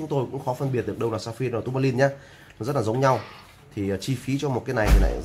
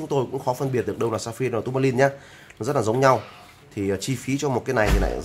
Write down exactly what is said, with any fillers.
chúng tôi cũng khó phân biệt được đâu là sapphire, nào là tourmaline nhá, nó rất là giống nhau. Thì chi phí cho một cái này thì lại